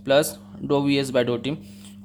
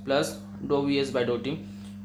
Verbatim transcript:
plus dough V S by dough T